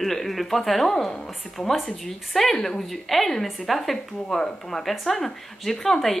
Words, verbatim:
le, le pantalon, c'est pour moi c'est du X L ou du L, mais c'est pas fait pour, pour ma personne. J'ai pris en taille